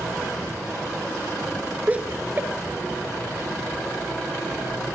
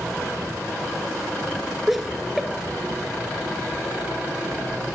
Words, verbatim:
(no speech)